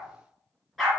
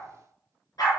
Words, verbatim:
(no speech)